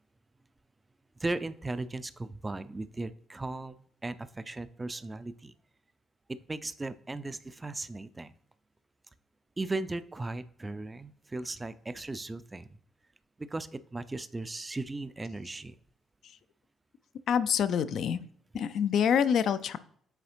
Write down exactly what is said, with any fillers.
Their intelligence combined with their calm and affectionate personality, it makes them endlessly fascinating. Even their quiet purring feels like extra soothing because it matches their serene energy. Absolutely. Their little charm.